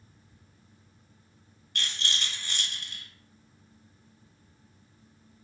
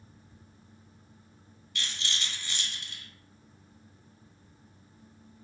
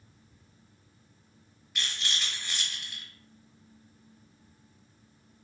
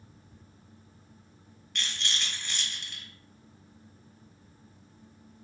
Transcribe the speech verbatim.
(no speech)